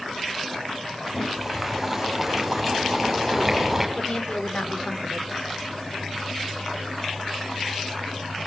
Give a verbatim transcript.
Sepertinya tidak ada tanggapan pada